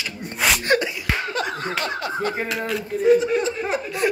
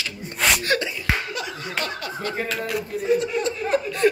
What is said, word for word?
Gue kira-kira